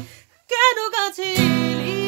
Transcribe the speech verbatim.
কেন কাছে